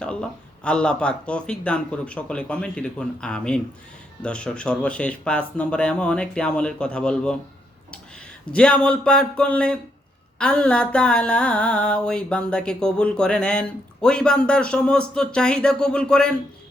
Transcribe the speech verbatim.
ইনশাআল্লাহ। আল্লাহ পাক তৌফিক দান করুক, সকলে কমেন্টে লিখুন আমিন। দর্শক, সর্বশেষ পাঁচ নম্বরে এমন একটি আমলের কথা বলবো, যে আমল পাঠ করলে আল্লাহ তাআলা ওই বান্দাকে কবুল করে নেন, ওই বান্দার সমস্ত চাহিদা কবুল করেন,